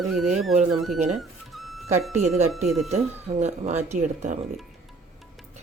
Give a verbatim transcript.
ഇതേപോലെ നമുക്കിങ്ങനെ കട്ട് ചെയ്ത് കട്ട് ചെയ്തിട്ട് അങ്ങ് മാറ്റിയെടുത്താൽ മതി.